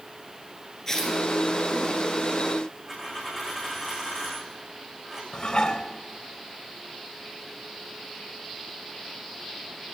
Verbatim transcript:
(no speech)